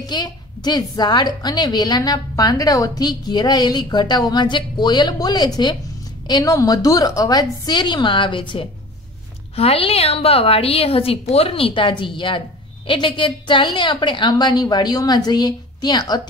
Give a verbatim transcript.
કે જે ઝાડ અને વેલાના પાંદડાઓથી ઘેરાયેલી ઘટાઓમાં જે કોયલ બોલે છે એનો મધુર અવાજ શેરીમાં આવે છે. હાલને આંબા વાડીએ હજી પોરની તાજી યાદ. એટલે કે ચાલને આપણે આંબાની વાડીઓમાં જઈએ, ત્યાં